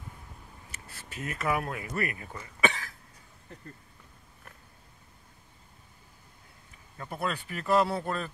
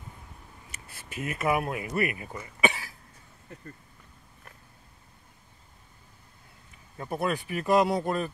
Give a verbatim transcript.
スピーカーもえぐいねこれやっぱこれスピーカーもこれ